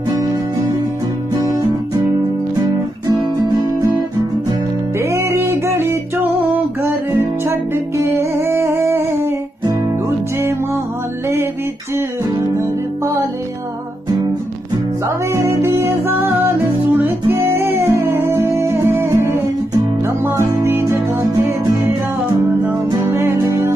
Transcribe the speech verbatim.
तेरी गली चों घर छड़ के दूजे मोहल्ले विच घर पा लिया। सवेर दी अज़ान सुन के नमाज़ दी जगह ते तेरा नाम ले लिया।